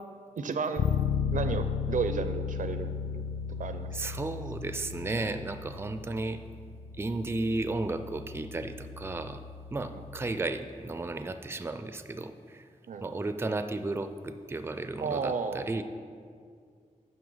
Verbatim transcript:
一番何をどういうジャンルに聞かれるとかありますか？そうですね、なんか本当にインディー音楽を聴いたりとか、まあ海外のものになってしまうんですけど、うんまあ、オルタナティブロックって呼ばれるものだったり、